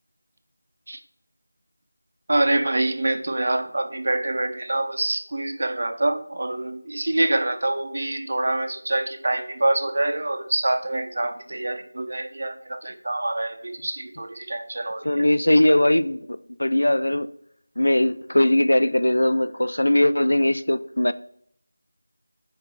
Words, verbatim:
अरे भाई मैं तो यार अभी बैठे बैठे ना बस क्विज कर रहा था। और इसीलिए कर रहा था, वो भी थोड़ा मैं सोचा कि टाइम भी पास हो जाएगा और साथ में एग्जाम की तैयारी भी हो जाएगी। यार मेरा तो एग्जाम आ रहा है अभी, तो उसकी भी थोड़ी सी टेंशन हो रही है। चलिए सही है भाई। ब- बढ़िया। अगर मैं क्विज की तैयारी कर रहा था, क्वेश्चन भी हो जाएंगे इसके ऊपर। मैं